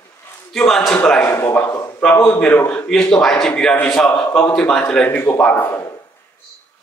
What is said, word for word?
त्यो मान्छेको लागि म वास्तव प्रभु मेरो यस्तो भाइ चाहिँ बिरामी छ प्रभु त्यो मान्छेलाई निको पार्नु पर्यो